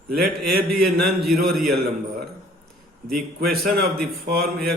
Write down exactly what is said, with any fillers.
Let A be a non-zero real number. The equation of the form x